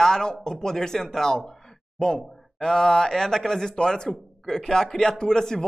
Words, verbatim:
criaram o poder central. Bom, uh, é daquelas histórias que, o, que a criatura se